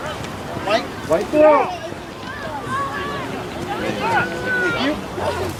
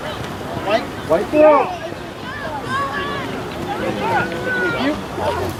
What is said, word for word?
White? White? Yeah. Thank you.